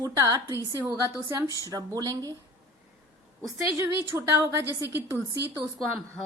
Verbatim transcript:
छोटा ट्री से होगा तो उसे हम श्रब बोलेंगे। उससे जो भी छोटा होगा जैसे कि तुलसी तो उसको हम